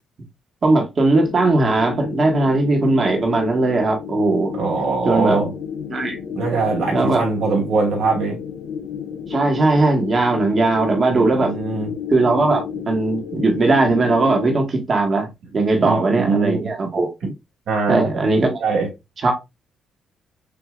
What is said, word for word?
ต้องแบบจนเลือกตั้งหาได้ประธานาธิบดีคนใหม่ประมาณนั้นเลยอะครับโอ้โหอ๋จนแบอบใช่น่าจะหลายแล้วแบบซีซั่นพอสมควรสภาพนี้ใช่ใช่ใช่ยาวหนังยาวแต่ว่าดูแล้วแบบอืมคือเราก็แบบมันหยุดไม่ได้ใช่ไหมเราก็แบบเฮ้ยต้องคิดตามละยังไงอืต่อวะเนี่ยอะไรอย่างเงี้ยมครับผมอ่าใช่อันนี้ก็ใช่ชอบ